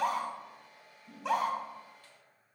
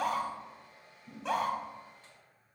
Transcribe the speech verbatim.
(no speech)